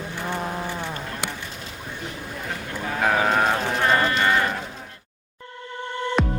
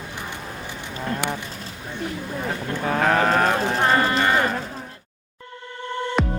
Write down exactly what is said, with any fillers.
ครับ